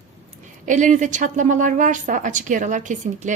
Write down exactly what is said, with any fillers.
Ellerinizde çatlamalar varsa, açık yaralar kesinlikle